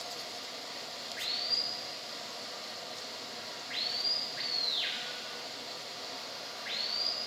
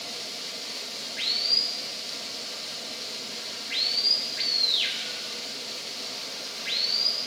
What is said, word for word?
(no speech)